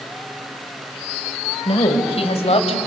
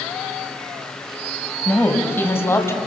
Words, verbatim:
No, he has loved her.